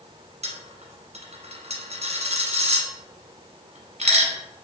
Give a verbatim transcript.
(no speech)